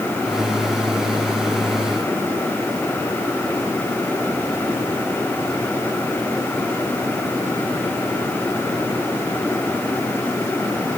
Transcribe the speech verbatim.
(no speech)